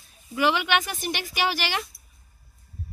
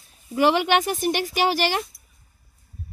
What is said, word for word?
Global class का syntax क्या हो जाएगा?